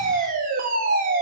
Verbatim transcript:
(no speech)